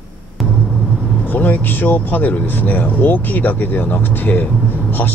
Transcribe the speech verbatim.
この液晶パネルですね、大きいだけではなくて発